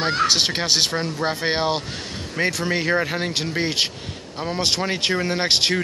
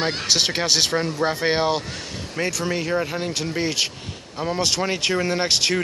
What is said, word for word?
My sister Cassie's friend Raphael made for me here at Huntington Beach. I'm almost twenty-two. In the next two